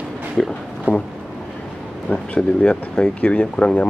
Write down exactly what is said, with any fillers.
Yuk, come on. Nah, bisa dilihat kaki kirinya kurang nyaman.